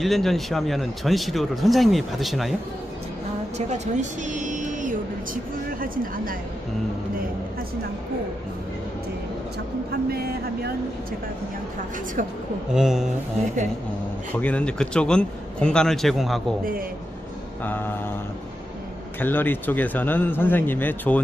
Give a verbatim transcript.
일 년 전시하면 전시료를 선생님이 받으시나요? 아, 제가 전시료를 지불하진 않아요. 음. 네, 하진 않고 음. 이제 작품 판매하면 제가 그냥 다 가져가고. 어, 어, 네. 어, 어. 거기는 이제 그쪽은 공간을 제공하고. 네. 아, 갤러리 쪽에서는 선생님의 좋은